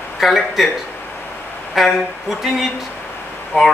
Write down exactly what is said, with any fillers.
collected and putting it